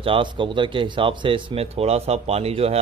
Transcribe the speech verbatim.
पचास कबूतर के हिसाब से इसमें थोड़ा सा पानी जो है